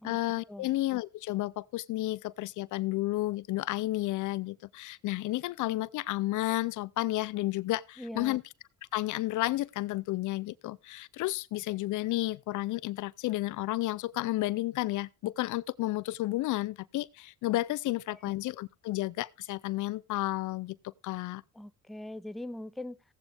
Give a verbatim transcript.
Oh Eee, iya gitu. nih lagi coba fokus nih ke persiapan dulu gitu, doain ya gitu. Nah ini kan kalimatnya aman, sopan ya, dan juga Iya. menghentikan pertanyaan berlanjut kan tentunya gitu. Terus bisa juga nih kurangin interaksi dengan orang yang suka membandingkan ya, bukan untuk memutus hubungan, tapi ngebatasin frekuensi untuk menjaga kesehatan mental gitu, Kak. Oke, jadi mungkin